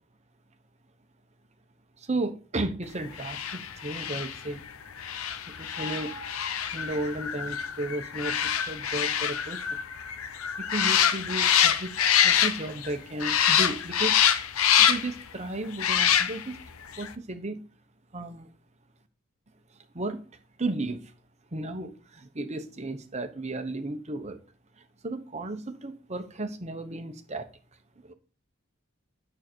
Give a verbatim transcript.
So it's a drastic change, I would say, because you know, in the olden times there was no fixed job for a person. People used to do every, every job they can do because they just thrive. uh, They just what to say they um, worked to live. Now it is changed that we are living to work. So the concept of work has never been static.